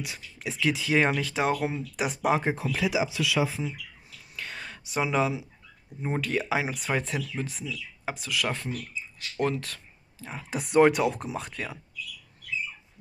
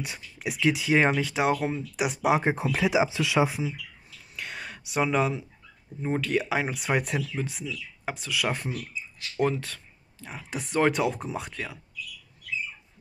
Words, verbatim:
Es geht hier ja nicht darum, das Bargeld komplett abzuschaffen, sondern nur die ein- und zwei Cent Münzen abzuschaffen. Und ja, das sollte auch gemacht werden.